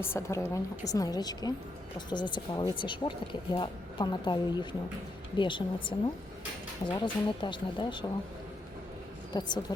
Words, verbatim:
п'ятдесят гривень знижечки. Просто зацікавили ці шортики. Я пам'ятаю їхню бешену ціну. Зараз вони теж не дешево. п'ятсот гривень.